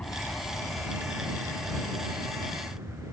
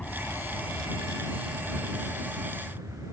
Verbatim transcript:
(no speech)